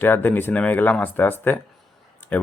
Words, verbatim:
টেয়ার দিয়ে নিচে নেমে গেলাম আস্তে আস্তে